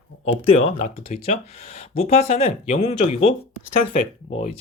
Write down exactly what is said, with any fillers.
없대요. 낫 붙어 있죠. 무파사는 영웅적이고 스텔스팻, 뭐 이제